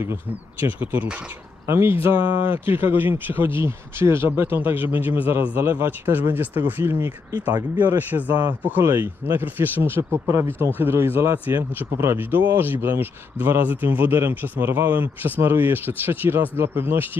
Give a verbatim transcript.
ciężko to ruszyć. A mi za kilka godzin przychodzi, przyjeżdża beton, także będziemy zaraz zalewać. Też będzie z tego filmik. I tak, biorę się za po kolei. Najpierw jeszcze muszę poprawić tą hydroizolację, znaczy poprawić, dołożyć, bo tam już dwa razy tym woderem przesmarowałem. Przesmaruję jeszcze trzeci raz dla pewności.